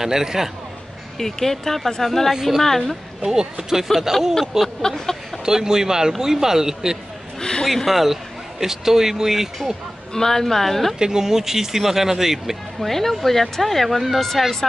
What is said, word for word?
Nerja. ¿Y qué está pasándola aquí mal, no? Uh, estoy fatal. Uh, estoy muy mal, muy mal. Muy mal. Estoy muy... Uh, mal, mal, ¿no? Tengo muchísimas ganas de irme. Bueno, pues ya está. Ya cuando sea el sábado